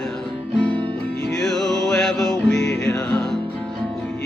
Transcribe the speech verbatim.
Will you ever win?